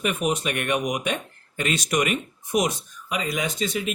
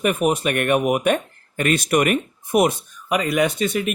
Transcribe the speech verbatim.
पे फोर्स लगेगा वो होता है रिस्टोरिंग फोर्स। और इलास्टिसिटी